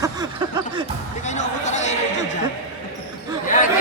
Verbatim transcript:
Hindi kayo nakapunta ng energy dyan.